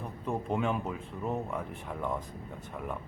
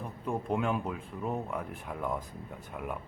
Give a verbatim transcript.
또 보면 볼수록 아주 잘 나왔습니다. 잘 나왔고